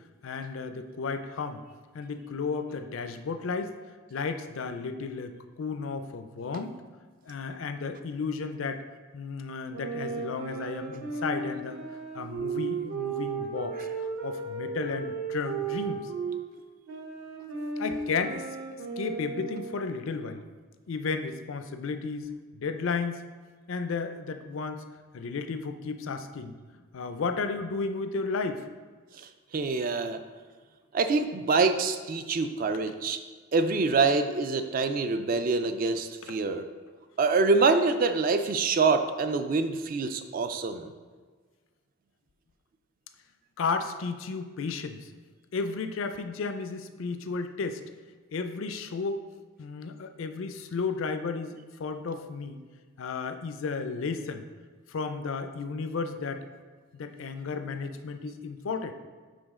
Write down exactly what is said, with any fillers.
and uh, the quiet hum and the glow of the dashboard lights, lights the little uh, cocoon of warmth uh, and the illusion that mm, uh, that as long as I am inside and the uh, movie moving box of metal and dr- dreams, I can es- escape everything for a little while, even responsibilities, deadlines, and the, that one's relative who keeps asking, uh, "What are you doing with your life?" Yeah, I think bikes teach you courage. Every ride is a tiny rebellion against fear. A a reminder that life is short and the wind feels awesome. Cars teach you patience. Every traffic jam is a spiritual test. Every show, mm, uh, every slow driver is in front of me uh, is a lesson from the universe that that anger management is important.